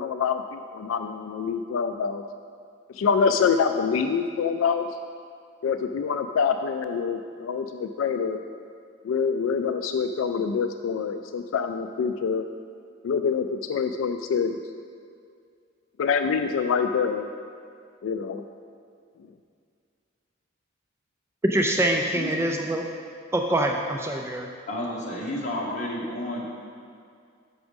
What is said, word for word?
a lot of people are not going to leave Clubhouse. But you don't necessarily have to leave Clubhouse, because if you want to tap in with the Ultimate Trader, we're, we're going to switch over to Discord sometime in the future, looking at the twenty twenty-six. For that reason right there, you know. But you're saying, King, it is a little, oh, go ahead. I'm sorry, Jared. I was going to say, he's already on